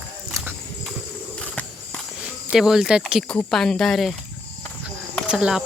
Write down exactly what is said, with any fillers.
ते बोलतात की खूप अंधार आहे. चला